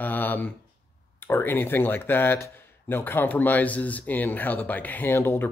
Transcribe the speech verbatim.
um, or anything like that. No compromises in how the bike handled or